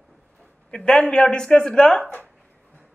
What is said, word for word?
Then we have discussed the